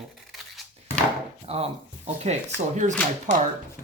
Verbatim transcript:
Um, okay, so here's my part.